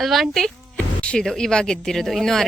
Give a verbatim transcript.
ಅಲ್ವಾ ಆಂಟಿ? ಇದು ಇವಾಗ ಇದ್ದಿರೋದು ಇನ್ನು